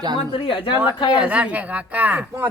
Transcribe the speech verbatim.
પાંત્રીસ હજાર લખાયા છે કાકા.